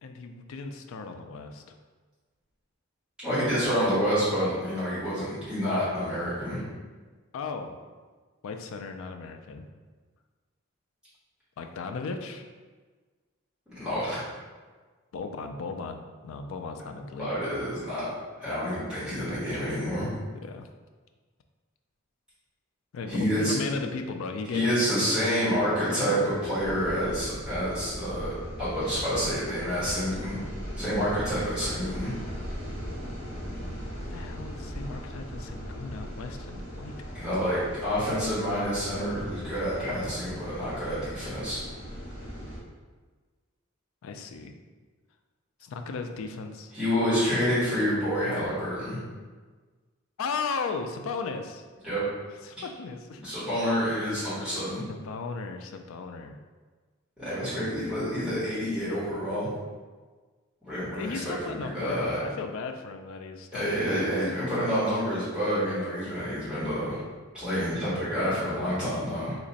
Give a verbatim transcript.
And he didn't start on the West. Well, he did start on the West, but you know, he wasn't. He's not American. Oh, white center, not American. Like Donovich? No, Boban, Boban. No, Boban's not in the league. but it is not. I don't even think he's in the game anymore. Yeah. Hey, He he's a man is. of the people, bro. He He gave. is the same archetype of player as as uh, I was just about to say his name as Newton. Same archetype as Newton. The hell is the same archetype as coming out west and white? You know, like offensive minded center who's good at passing but not good at defense. I see. It's not good as defense. He was traded for your boy Halliburton. Oh, Sabonis. Yep. Sabonis. Saboner is number seven. Saboner, Saboner. That was crazy. But he's at eighty-eight overall. Wouldn't Yeah, really he's expect not him putting to up be great. I that. feel bad for him that he's Yeah, yeah, yeah, he's been putting up numbers, but you know, he's been he's been a playing type of guy for a long time now.